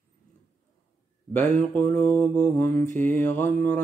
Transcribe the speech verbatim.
بل قلوبهم في غمرة